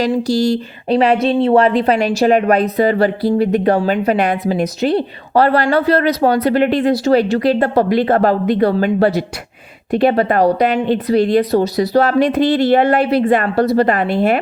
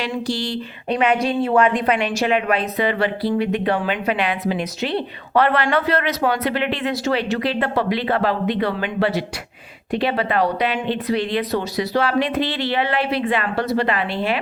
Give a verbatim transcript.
कि imagine you are the financial advisor working with the government finance ministry और one of your responsibilities is to educate the public about the government budget. ठीक है, पता होता है and its various sources. तो आपने three real life examples बताने हैं